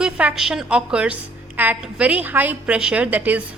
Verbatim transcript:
liquefaction occurs at very high pressure, that is